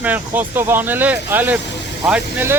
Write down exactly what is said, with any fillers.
Մենք խոստովանել է, այլև հայտնել է